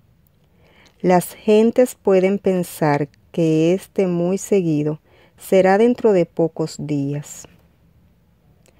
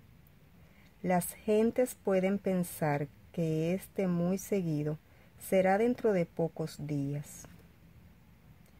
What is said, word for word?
Las gentes pueden pensar que este muy seguido será dentro de pocos días.